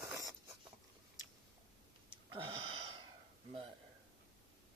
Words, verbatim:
But